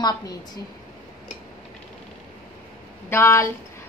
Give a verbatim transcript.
মাপ নিয়েছি। ডাল